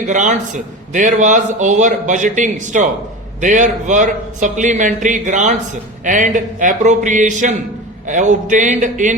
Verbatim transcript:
grants, there was over budgeting stock. There were supplementary grants and appropriation obtained in